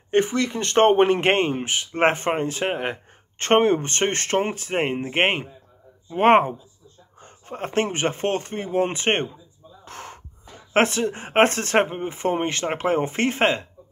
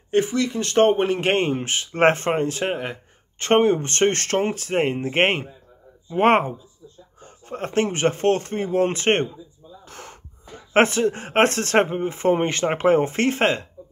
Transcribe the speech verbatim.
If we can start winning games left, right and centre, Tranmere was so strong today in the game. Wow. I think it was a four three one two. That's, a, that's the type of formation I play on FIFA.